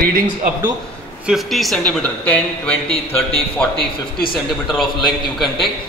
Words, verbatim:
readings up to fifty centimeter, ten, twenty, thirty, forty, fifty centimeter of length you can take.